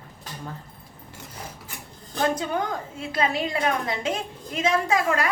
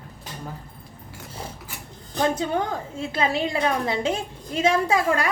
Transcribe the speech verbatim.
కొంచెము ఇట్లా నీళ్ళగా ఉందండి. ఇదంతా కూడా